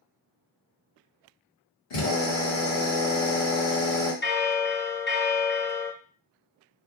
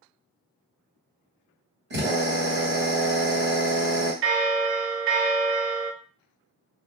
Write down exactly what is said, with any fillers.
(no speech)